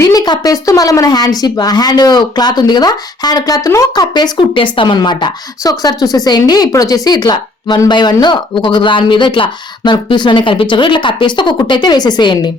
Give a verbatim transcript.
దీన్ని కప్పేస్తూ మళ్ళీ మన హ్యాండ్ షిప్ హ్యాండ్ క్లాత్ ఉంది కదా, హ్యాండ్ క్లాత్ ను కప్పేసి కుట్టేస్తాం అనమాట. సో ఒకసారి చూసేసేయండి. ఇప్పుడు వచ్చేసి ఇట్లా వన్ బై వన్ ఒక్కొక్క దాని మీద ఇట్లా మనకు పీసులోనే కనిపించకుండా ఇట్లా కప్పేస్తే ఒక కుట్టు అయితే వేసేసేయండి.